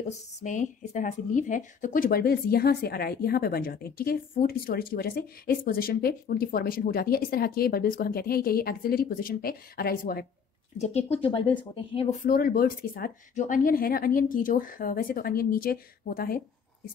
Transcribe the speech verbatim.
उसमें इस तरह से लीव है तो कुछ बल्बिल्स यहाँ से अराइव यहाँ पे बन जाते हैं, ठीक है। फूड स्टोरेज की वजह से इस पोजीशन पे उनकी फॉर्मेशन हो जाती है। इस तरह के बल्बिल्स को हम कहते हैं कि ये एक्सिलरी पोजीशन पे अराइज हुआ है। जबकि कुछ जो बल्बिल्स होते हैं वो फ्लोरल बर्ड्स के साथ, जो अनियन है ना, अनियन की जो वैसे तो अनियन नीचे होता है, इस